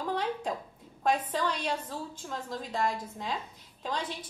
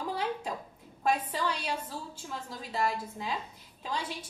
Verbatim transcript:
Vamos lá então. Quais são aí as últimas novidades, né? Então a gente